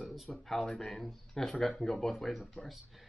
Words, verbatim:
with Polymane. Actually, it can go both ways, of course.